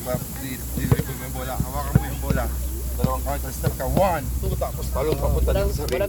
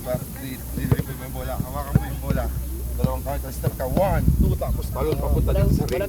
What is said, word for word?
Didribble mo yung bola. Hawakan mo yung bola. Dalawang counter step ka. One, two, tapos talon papunta dito sa ring.